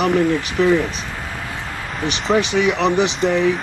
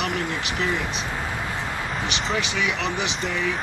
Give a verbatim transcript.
Humbling experience, especially on this day